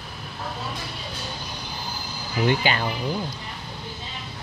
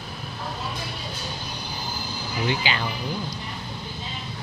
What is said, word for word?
Bụi cào nữa.